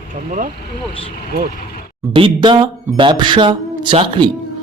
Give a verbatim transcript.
বিদ্যা, ব্যবসা, চাকরি